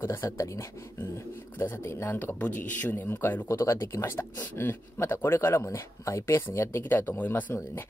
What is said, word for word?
くださったりね、うん、くださってなんとか無事いっしゅうねん迎えることができました。うん、またこれからもね、マイペースにやっていきたいと思いますのでね、